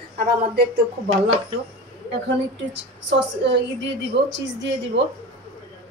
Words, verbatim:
আর আমার দেখতে খুব ভালো লাগতো। এখন একটু সস ই দিয়ে দিব, চিজ দিয়ে দিব।